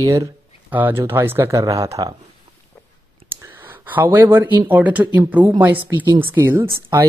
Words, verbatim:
Care जो था इसका कर रहा था. However, in order to improve my speaking skills, I